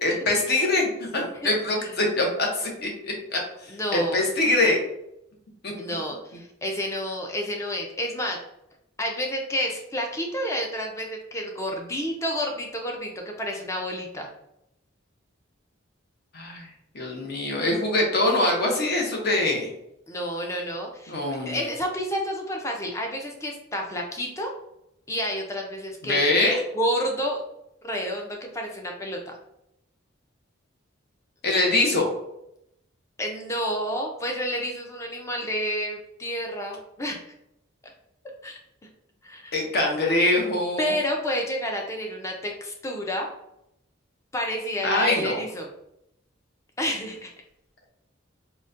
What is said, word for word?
El pez tigre, yo creo que se llama así. El No, pez tigre. no, ese no, ese no es. Es más, hay veces que es flaquito y hay otras veces que es gordito, gordito, gordito, que parece una bolita. Dios mío, ¿es juguetón o algo así? Eso de... No, no, no. E- No. Esa pista está súper fácil. Hay veces que está flaquito y hay otras veces que es ¿Ve? gordo, redondo, que parece una pelota. El erizo. Eh, No, pues el erizo es un animal de tierra, El cangrejo. pero puede llegar a tener una textura parecida a la Ay, del no. erizo.